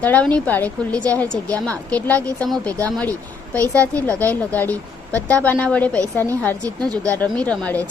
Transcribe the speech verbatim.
તળાવની પાળે ખુલ્લી જાહેર જગ્યામાં કેટલાક ઇસમો ભેગા મળી પૈસાથી લગાઈ લગાડી પત્તા પાના વડે પૈસાની હારજીતનો જુગાર રમી રમાડે છે।